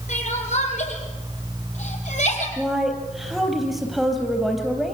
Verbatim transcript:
They don't love me. They don't... Why, how did you suppose we were going to arrange